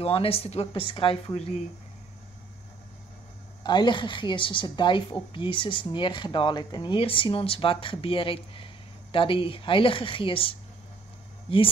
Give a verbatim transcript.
Johannes het ook beskryf hoe die Heilige Gees soos 'n duif op Jesus neergedaal het. En hier sien ons wat gebeur het, dat die Heilige Gees Jesus